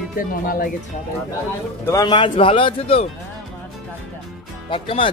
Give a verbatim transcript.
তোমার মাছ ভালো আছে তো? টাটকা মাছ?